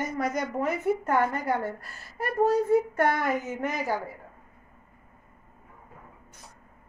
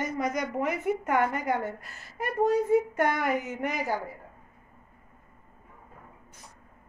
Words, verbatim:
Mas é bom evitar, né, galera? É bom evitar aí, né, galera?